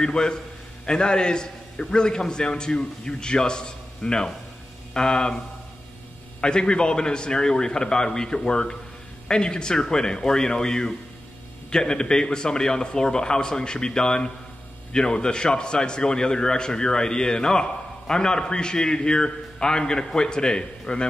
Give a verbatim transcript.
with, and that is, it really comes down to you just know. Um, I think we've all been in a scenario where you've had a bad week at work and you consider quitting, or you know, you get in a debate with somebody on the floor about how something should be done. You know, the shop decides to go in the other direction of your idea, and oh, I'm not appreciated here, I'm gonna quit today. And then